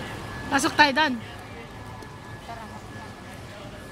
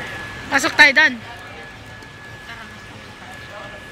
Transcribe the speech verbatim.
Pasok tayo doon.